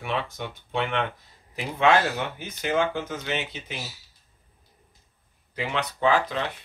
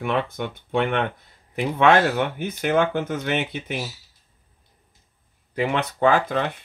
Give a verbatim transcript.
inox, ó, tu põe na... Tem várias, ó. Ih, sei lá quantas vem aqui, tem... Tem umas quatro, acho.